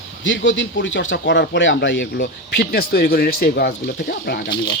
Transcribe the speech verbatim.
দীর্ঘদিন পরিচর্যা করার পরে আমরা এগুলো ফিটনেস তৈরি করে নিচ্ছি। এই গাছগুলো থেকে আপনারা আগামী বছর